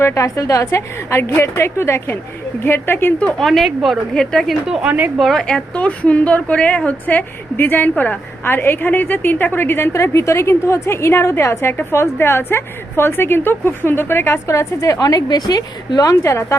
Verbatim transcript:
Tassel দেওয়া আছে। আর ঘেরটা একটু দেখেন, ঘেরটা কিন্তু অনেক বড়, ঘেরটা কিন্তু অনেক বড়, এত সুন্দর করে হচ্ছে ডিজাইন করা। আর এইখানে যে তিনটা করে ডিজাইন করার ভিতরে কিন্তু হচ্ছে ইনারও দেওয়া আছে, একটা ফলস দেওয়া আছে, ফলসে কিন্তু খুব সুন্দর করে কাজ করা আছে, যে অনেক বেশি লং যারা